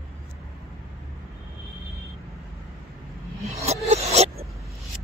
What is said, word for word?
(no speech)